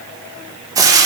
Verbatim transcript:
(no speech)